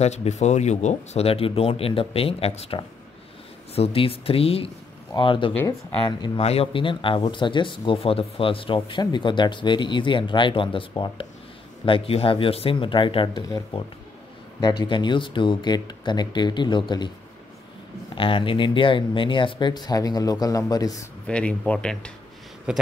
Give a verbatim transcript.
research before you go, so that you don't end up paying extra. So these three are the ways, and in my opinion I would suggest go for the first option, because that's very easy and right on the spot. Like you have your SIM right at the airport that you can use to get connectivity locally. And in India, in many aspects, having a local number is very important.